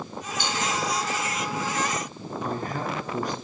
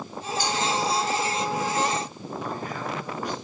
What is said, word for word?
We have to